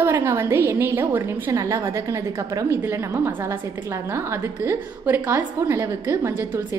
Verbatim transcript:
கொத்தவரங்காய் வந்து எண்ணெயில் ஒரு நிமிஷம் நல்லா வதக்குனதுக்கு அப்புறம் இதில் நம்ம மசாலா சேர்த்துக்கலாங்க. அதுக்கு ஒரு கால் ஸ்பூன் அளவுக்கு மஞ்சத்தூள் சேர்த்து